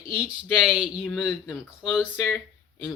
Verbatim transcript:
Each day you move them closer